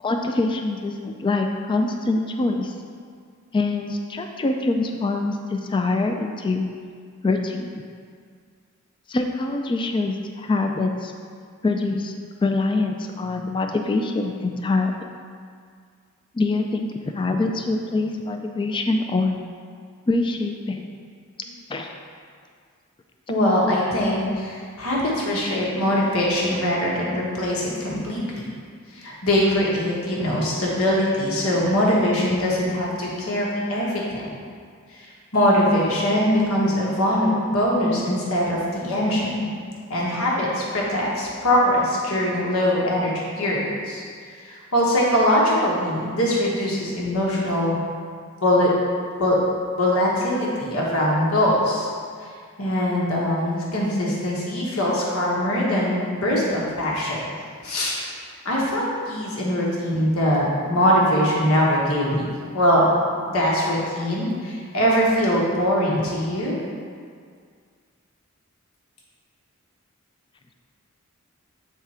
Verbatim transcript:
Motivation doesn't like constant choice, and structure transforms desire into routine. Psychology shows habits reduce reliance on motivation entirely. Do you think habits replace motivation or reshape it? Well, I think habits reshape motivation rather than replace it completely. They create, you know, stability so motivation doesn't have to carry everything. Motivation becomes a bon- bonus instead of the engine, and habits protects progress during low energy periods. While psychologically, this reduces emotional vol- vol- volatility around goals, and um, consistency feels calmer than burst of passion. I found peace in routine that motivation never gave me. Well, does routine ever feel boring to you?